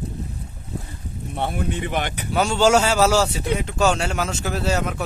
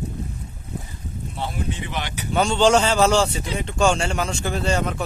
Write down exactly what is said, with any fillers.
মামু নির্বাক। মামু বলো হ্যাঁ ভালো আছে, তুমি একটু কও, নাহলে মানুষ কবে যায় আমার